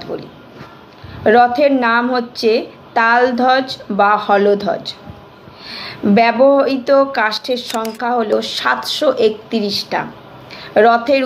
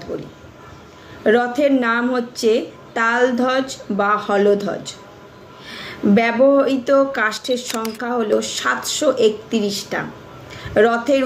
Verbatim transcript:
বলি। রথের নাম হচ্ছে তালধ্বজ বা হলধ্বজ। ব্যবহৃত কাষ্ঠের সংখ্যা হলো সাতশো একত্রিশটা। রথের